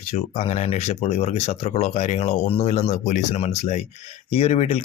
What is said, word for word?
അങ്ങനെ അന്വേഷിച്ചപ്പോൾ ഇവർക്ക് ശത്രുക്കളോ കാര്യങ്ങളോ ഒന്നുമില്ലെന്ന് പോലീസിന് മനസ്സിലായി. ഈ ഒരു വീട്ടിൽ